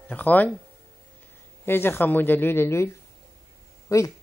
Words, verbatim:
נכון? איזה חמוד הלול, הלול. אוי.